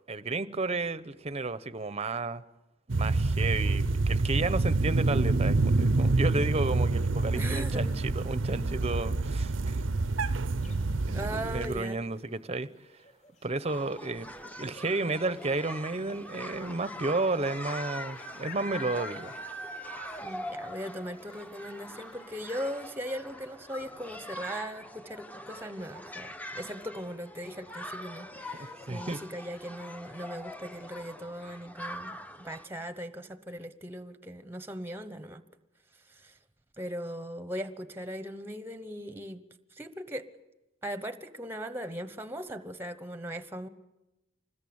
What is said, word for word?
El grindcore es el género así como más, más heavy, que el que ya no se entiende las letras. Es como- es como- yo le digo como que el vocalista es un chanchito, un chanchito Ah, eh, ya. gruñendo, ¿sí cachai? Por eso eh, el heavy metal que Iron Maiden es más piola, es más, es más melódico. Ya, voy a tomar tu recomendación porque yo, si hay algo que no soy, es como cerrada a escuchar cosas nuevas. O sea, excepto como lo te dije al principio, ¿no? Como música ya que no, no me gusta que el reggaetón y como bachata y cosas por el estilo porque no son mi onda nomás. Pero voy a escuchar Iron Maiden y, y sí, porque aparte es que una banda bien famosa, pues, o sea, como no es famosa.